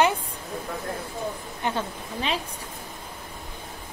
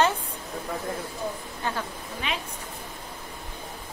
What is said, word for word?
Yes. Next.